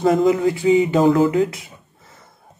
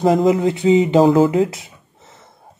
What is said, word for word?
manual which we downloaded.